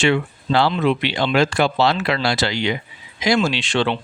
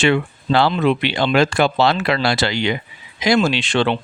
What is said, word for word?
शिव नाम रूपी अमृत का पान करना चाहिए। हे मुनीश्वरों,